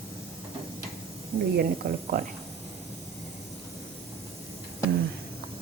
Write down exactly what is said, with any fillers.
ఇవన్నీ కలుపుకోవాలి.